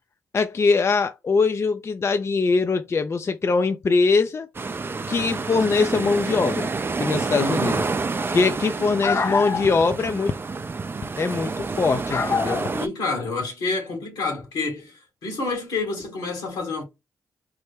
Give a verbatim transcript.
Aqui, a, hoje, o que dá dinheiro aqui é você criar uma empresa que forneça mão de obra aqui nos Estados Unidos. Porque aqui fornece mão de obra é muito, é muito forte, entendeu? Sim, cara, eu acho que é complicado, porque principalmente porque aí você começa a fazer uma